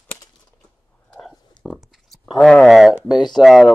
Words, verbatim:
Alright, Bayside.